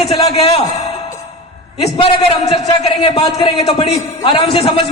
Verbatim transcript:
चला गया। इस पर अगर हम चर्चा करेंगे, बात करेंगे तो बड़ी आराम से समझ